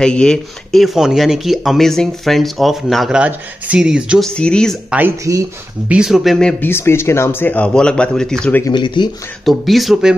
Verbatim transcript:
है ये ए फोन यानी कि amazing friends of Nagraj series. जो सीरीज आई थी बीस रुपए में बीस पेज के नाम से, वो अलग बात है, मुझे तीस रुपए की मिली थी, तो बीस रुपए